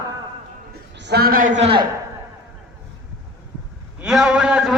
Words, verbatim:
सांगायचं नाही एवढंच